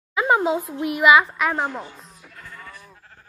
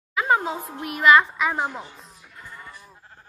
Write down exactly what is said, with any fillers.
Animals, we love animals.